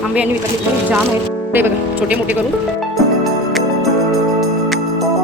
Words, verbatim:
आंबे आणि विकत पण जाम आहेत. ते बघा छोटे मोठे करून